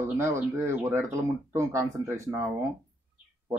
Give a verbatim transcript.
அதுனா வந்து ஒரு இடத்துல மட்டும் கான்சன்ட்ரேஷன் ஆகும்.